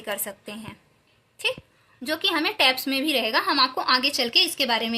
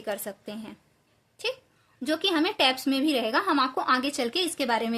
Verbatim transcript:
कर सकते हैं, ठीक, जो कि हमें टैब्स में भी रहेगा। हम आपको आगे चल के इसके बारे में